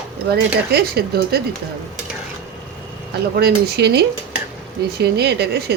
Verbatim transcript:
এবারে এটাকে সেদ্ধ হতে দিতে হবে। ভালো করে মিশিয়ে নিই, মিশিয়ে নিয়ে এটাকে